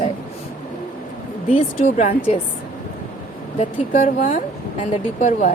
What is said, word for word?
These two branches, the thicker one and the deeper one,